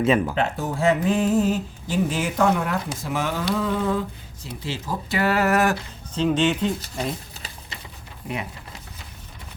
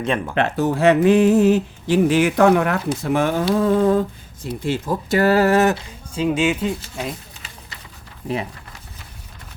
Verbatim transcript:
เรียนบอกประตูแห่งนี้ยินดีต้อนรับเสมอสิ่งที่พบเจอสิ่งดีที่ไหนเนี่ย